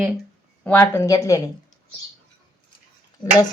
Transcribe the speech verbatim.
वाटून घेतलेले लसूण